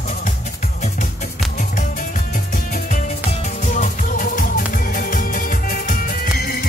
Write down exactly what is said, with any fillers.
(no speech)